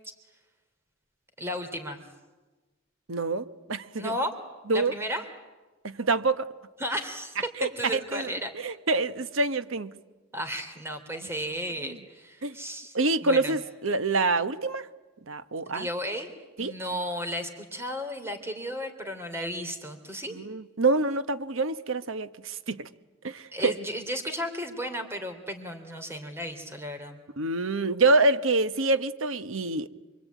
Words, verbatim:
La última. No. ¿No? ¿La No, primera? tampoco. Entonces, ¿cuál era? Stranger Things. Ah, no puede ser. Oye, ¿y Bueno, conoces la, la última? La O A. D O A, ¿Sí? no la he escuchado y la he querido ver, pero no la he visto. ¿Tú sí? Mm, No, no, no, tampoco. Yo ni siquiera sabía que existía. Es- yo, yo he escuchado que es buena, pero pues no, no sé, no la he visto, la verdad. Mm, yo el que sí he visto y, y